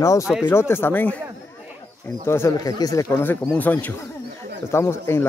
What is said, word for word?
Sopilotes también. Entonces lo que aquí se le conoce como un soncho. Estamos en la